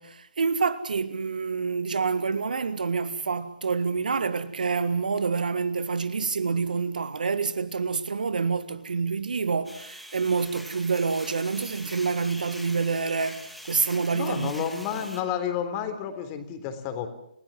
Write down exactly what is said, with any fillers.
E infatti, mh, diciamo, in quel momento mi ha fatto illuminare perché è un modo veramente facilissimo di contare, rispetto al nostro modo è molto più intuitivo e molto più veloce. Non so se ti è mai capitato di vedere questa modalità No, di non l'ho conto. mai, non l'avevo mai proprio sentita sta cosa.